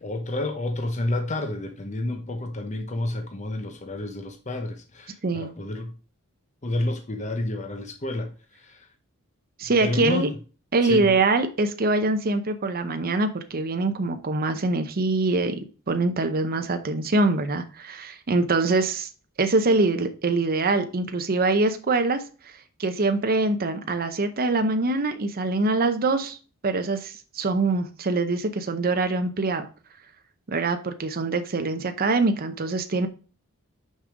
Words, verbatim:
Otra- otros en la tarde, dependiendo un poco también cómo se acomoden los horarios de los padres para Sí, poder, poderlos cuidar y llevar a la escuela. sí, Pero aquí no, el, el sí, ideal es que vayan siempre por la mañana porque vienen como con más energía y ponen tal vez más atención, ¿verdad? Entonces, ese es el, ide- el ideal. Inclusive hay escuelas que siempre entran a las siete de la mañana y salen a las dos, pero esas son, se les dice que son de horario ampliado, ¿verdad? Porque son de excelencia académica, entonces tienen